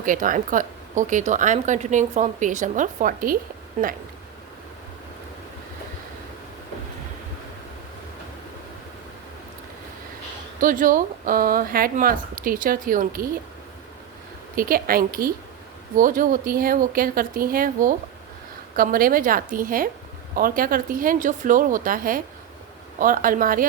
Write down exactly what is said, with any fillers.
Okay, so I'm co- okay, so I'm continuing from page number forty-nine. तो जो head master teacher थी उनकी, ठीक है, एंकी, वो जो होती हैं वो क्या करती हैं, वो कमरे में जाती हैं और क्या करती हैं, जो फ्लोर होता है और अलमारियाँ